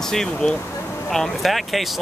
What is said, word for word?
conceivable. Um, if that case